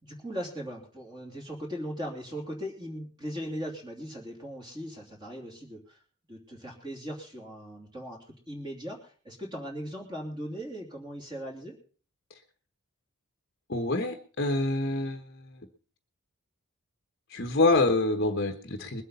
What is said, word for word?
Du coup, là, c'était voilà, donc pour on était sur le côté long terme et sur le côté im plaisir immédiat, tu m'as dit ça dépend aussi, ça ça t'arrive aussi de de te faire plaisir sur un notamment un truc immédiat. Est-ce que tu as un exemple à me donner et comment il s'est réalisé? Ouais, heu, tu vois, heu, bon, bah, le tri